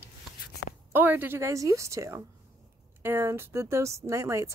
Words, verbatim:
Or did you guys used to? And did those nightlights